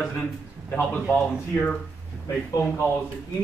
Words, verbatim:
resident to help us volunteer, make phone calls to any